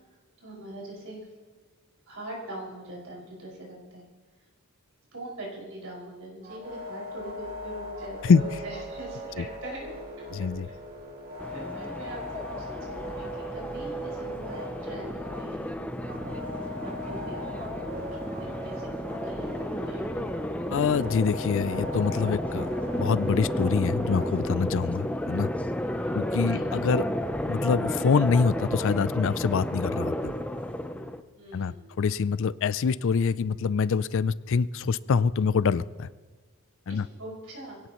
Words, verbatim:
तो हमारा जैसे हार्ट डाउन हो जाता है, मुझे तो ऐसे लगता है। फ़ोन बैटरी नहीं डाउन होने देना चाहिए, मेरे हार्ट थोड़ी देर में रुक जाए, थोड़ा हो जाए ऐसा जी, लगता है। जी, जी। घर में आप फ़ोन से इसलिए नहीं कि कभी जैसे मोबाइल हो जाए ना, तो ये लगता है कि कोई देख रहा है फ़ोन, कुछ भी देख रहे हैं, ऐसे कहीं खो गए हो। अ, जी देखिए, ये तो मतलब एक बहुत बड़ी स्टोरी है जो मैं आपको बताना चाहूँगा, है ना? क्योंकि बताइए। अगर मतलब फ़ोन नहीं होता तो शायद आज मैं आपसे बात नहीं कर रहा होता, है ना? हुँ, थोड़ी-सी मतलब ऐसी भी स्टोरी है कि मतलब मैं जब उसके बारे में थिंक सोचता हूँ तो मेरे को डर लगता है, है ना? अच्छा।